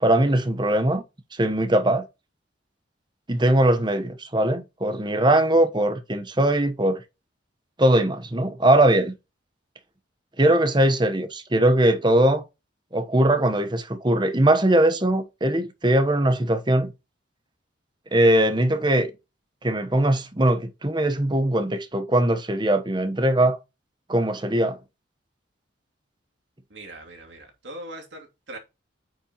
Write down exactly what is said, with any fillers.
Para mí no es un problema, soy muy capaz y tengo los medios, ¿vale? Por mi rango, por quién soy, por todo y más, ¿no? Ahora bien, quiero que seáis serios, quiero que todo ocurra cuando dices que ocurre. Y más allá de eso, Eric, te voy a poner una situación. Eh, necesito que, que me pongas, bueno, que tú me des un poco un contexto. ¿Cuándo sería la primera entrega? ¿Cómo sería? Mira, mira, mira. Todo va a estar tra-